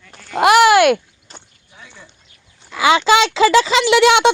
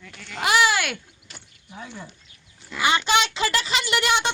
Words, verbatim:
अय काय खड्डा खांदलं दे आता